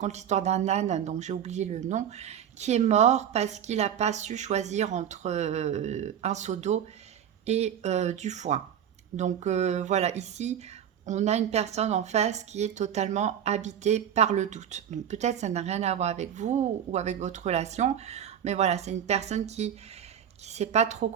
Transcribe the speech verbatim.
raconte l'histoire d'un âne dont j'ai oublié le nom, qui est mort parce qu'il n'a pas su choisir entre euh, un seau d'eau et euh, du foin. Donc euh, voilà, ici, on a une personne en face qui est totalement habitée par le doute. Donc peut-être ça n'a rien à voir avec vous ou avec votre relation, mais voilà, c'est une personne qui ne sait pas trop